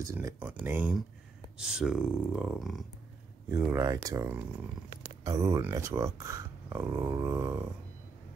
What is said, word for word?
the name. So um, you write um, Aurora Network, Aurora